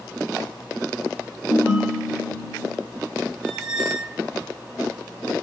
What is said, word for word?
(no speech)